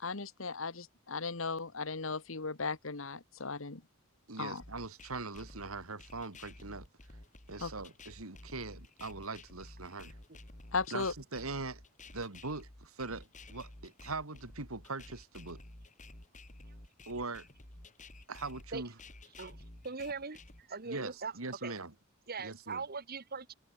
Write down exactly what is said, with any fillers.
I understand. I just I didn't know I didn't know if you were back or not, so I didn't. Yes, um, I was trying to listen to her. Her phone breaking up, and okay. so if you can, I would like to listen to her. Absolutely. Now, Sister Ann, the book for the what? How would the people purchase the book, or how would you? Can you hear me? You yes, yes, okay. ma'am. Yes, yes, ma'am. How would you purchase